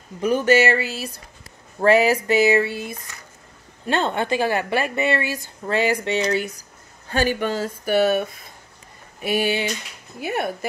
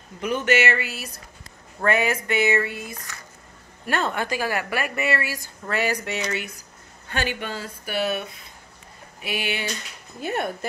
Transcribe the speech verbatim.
blueberries, raspberries. No, I think I got blackberries, raspberries, honey bun stuff, and yeah.